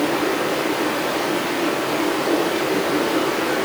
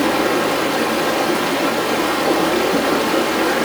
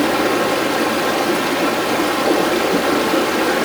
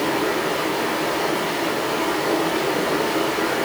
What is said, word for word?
(no speech)